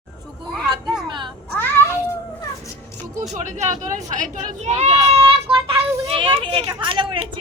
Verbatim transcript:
সুকু হাত দিস না, সুকু সরে যা, তোরা তোরা সরে যা। এটা ভালো করেছে।